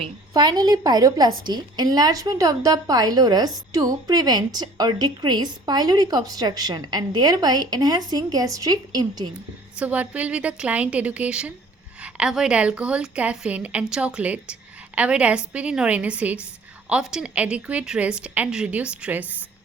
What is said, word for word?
Finally, pyroplasty, enlargement of the pylorus to prevent or decrease pyloric obstruction and thereby enhancing gastric emptying. So what will be the client education? Avoid alcohol, caffeine and chocolate. Avoid aspirin or N SAIDs. Often adequate rest and reduce stress.